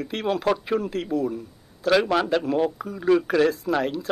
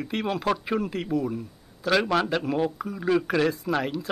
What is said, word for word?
ទីបំផុតជនទីbốn ត្រូវបានដឹកមកគឺលើក្រេស្នែង